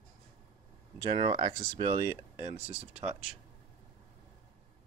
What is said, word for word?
general accessibility and assistive touch.